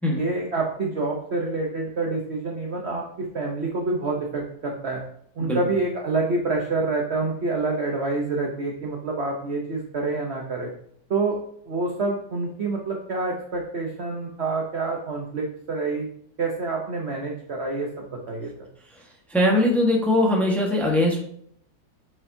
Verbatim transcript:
हुँ, ये आपकी जॉब से रिलेटेड का डिसीज़न इवन आपकी फैमिली को भी बहुत इफ़ेक्ट करता है। उनका भी बिल्कुल। एक अलग ही प्रेशर रहता है, उनकी अलग एडवाइस रहती है कि मतलब आप ये चीज़ करें या ना करें। तो वो सब उनकी मतलब क्या एक्सपेक्टेशन था, क्या कॉन्फ्लिक्ट्स रही, कैसे आपने मैनेज करा ये सब बताइए ज़रा? फैमिली तो देखो हमेशा से अगेंस्ट